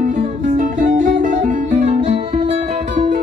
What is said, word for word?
(no speech)